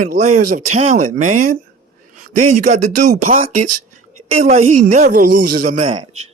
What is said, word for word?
layers of talent, man. Then you got the dude Pockets. It's like he never loses a match.